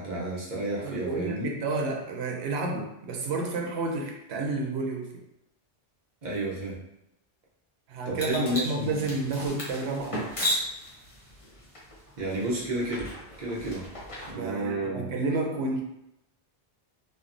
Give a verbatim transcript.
لا انا استريح فيها بقول لك فاهمني. انت اه لا ما- العبه بس برضه فاهم، حاول تقلل الفوليوم فيه. ايوه فاهم. على طب كده بقى حلو ماشي. نقعد لازم ناخد تمرين مع بعض. يعني بص كده كده كده كده. انا أنا بكلمك وانت